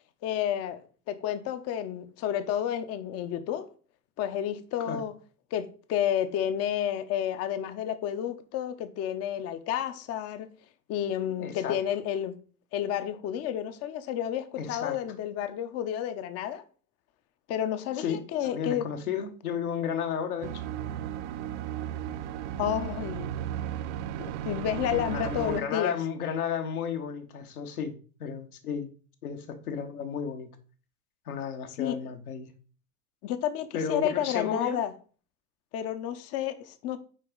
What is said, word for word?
Eh, te cuento que, mm, sobre todo en, en- en YouTube, pues he Claro. visto que, que tiene, eh, además del acueducto, que tiene el Alcázar y mm, que tiene el, Exacto, el- el barrio judío. Yo no sabía, o sea, yo había escuchado del, exacto. del barrio judío de Granada, pero no sabía Sí, que, también es que... conocido. Yo vivo en Granada ahora, de hecho. ¡Ay! Y ves la Alhambra todos Granada, los Granada, días. Granada es muy bonita, eso sí, pero sí, sí, esa Granada es muy bonita. Es una de las ciudades Sí, más bellas. yo también Pero, quisiera ir a pero Segovia, Granada, pero no sé, no,